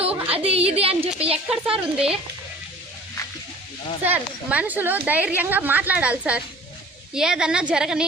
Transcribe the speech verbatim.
అది ఇది అని చెప్పి ఎక్కడ సార్ ఉంది సార్? మనుషులు ధైర్యంగా మాట్లాడాలి సార్, ఏదన్నా జరగని